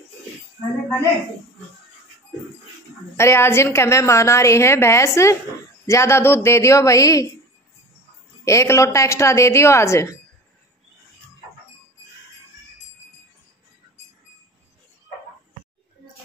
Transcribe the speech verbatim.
खाने खाने। अरे आज इनके मेहमान आ रहे हैं, भैंस ज्यादा दूध दे दियो भाई, एक लोटा एक्स्ट्रा दे दियो आज।